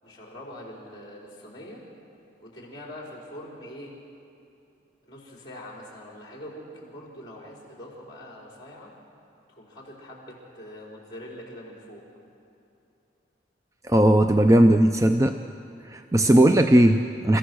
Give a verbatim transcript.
نشربها للصينيه وترميها بقى في الفرن ايه نص ساعه مثلا ولا حاجه. ممكن برضو لو عايز اضافه بقى صايعه تقوم حاطط حبه موتزاريلا كده من فوق. اه تبقى جامده دي تصدق. بس بقول لك ايه، انا